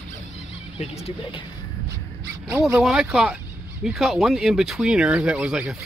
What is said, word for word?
I think he's too big. Oh, well, the one I caught, we caught one in-betweener that was like a